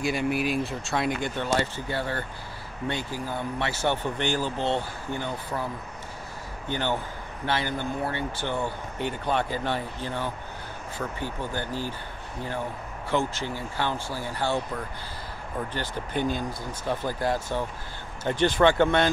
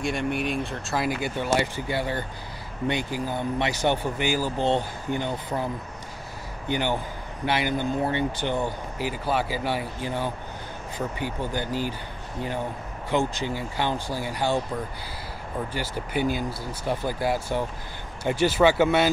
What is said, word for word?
get in meetings or trying to get their life together, making um, myself available, you know, from, you know, nine in the morning till eight o'clock at night, you know, for people that need, you know, coaching and counseling and help, or, or just opinions and stuff like that. So I just recommend